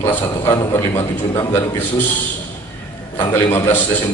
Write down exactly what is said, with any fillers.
kelas satu A nomor lima tujuh enam Garupisus tanggal lima belas Desember